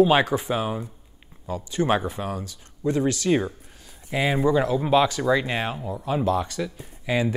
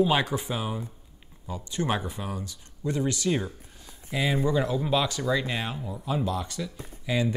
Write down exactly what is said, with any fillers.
microphone, well, two microphones with a receiver. And we're going to open box it right now, or unbox it, and